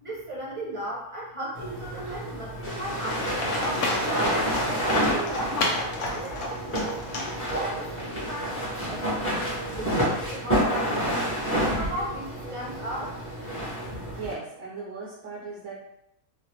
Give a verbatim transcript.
They suddenly laugh and hug each other like nothing had happened. And it almost feels as if we had forgotten how busy how busy scams are. Yes, and the worst part is that